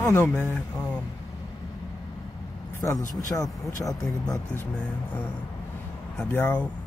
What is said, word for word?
I don't know, man. Um, fellas, what y'all what y'all think about this, man? Uh, have y'all